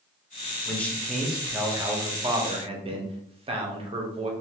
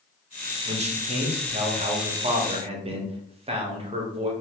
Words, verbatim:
When she came to tell how her father had been found, her voice